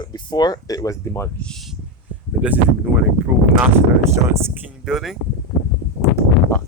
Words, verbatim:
Before it was demolished. But this is new and improved National Insurance Scheme building. But